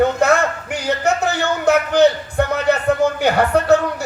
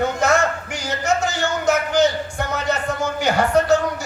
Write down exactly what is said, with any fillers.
मी एकत्र येऊन दाखवेल समाजासमोर मी हसं करून